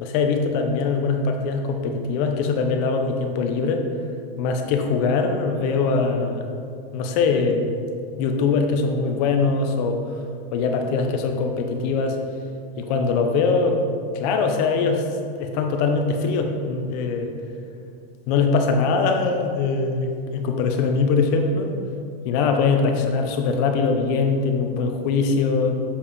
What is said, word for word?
O sea, he visto también algunas partidas competitivas, que eso también lo hago en mi tiempo libre. Más que jugar, veo a, no sé, youtubers que son muy buenos o, o ya partidas que son competitivas. Y cuando los veo, claro, o sea, ellos están totalmente fríos. eh, no les pasa nada eh, en comparación a mí, por ejemplo. Y nada, pueden reaccionar súper rápido, bien, tienen un buen juicio.